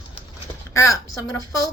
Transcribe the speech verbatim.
Uh, so I'm going to fold